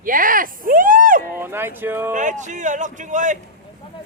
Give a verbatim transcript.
Yes! Oh, Nigel! Nigel, I lock Jung Wei.